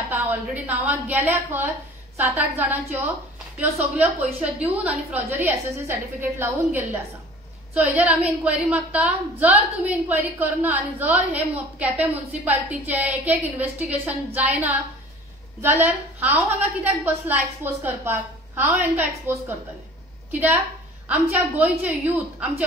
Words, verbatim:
आता ऑलरेडी नावाक गेल्या खंय सात आठ जाणांच्यो ह्यो सगळ्यो पयशे दिवन आनी फ्रॉजरी एसएससी सर्टिफिकेट लावून गेल्ले आसा. सो हेजेर आमी इन्क्वायरी मागता. जर तुम्ही इन्क्वायरी करना आनी जर हे केपें म्युनिसिपालिटीचे एक एक इन्व्हेस्टिगेशन जायना जाल्यार हांव हांगा कित्याक बसला एक्सपोज करपाक, हांव हांकां एक्सपोज करतलें. कित्याक आमच्या गोंयचे यूथ आमच्या